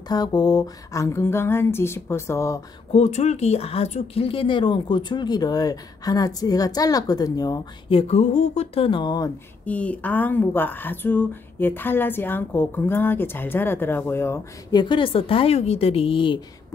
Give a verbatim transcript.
하고 안 건강한지 싶어서 그 줄기 아주 길게 내려온 그 줄기를 하나 제가 잘랐거든요. 예, 그 후부터는 이 아앙무가 아주 예, 탈나지 않고 건강하게 잘 자라더라고요. 예, 그래서 다육이들이